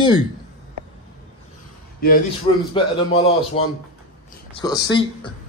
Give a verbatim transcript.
You. Yeah, this room's better than my last one. It's got a seat.